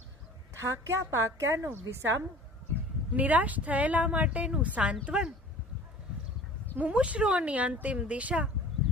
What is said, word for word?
થાક્યા પાક્યાનું વિસામું, નિરાશ થયેલા માટેનું સાંત્વન, મુમુક્ષુઓની અંતિમ દિશા,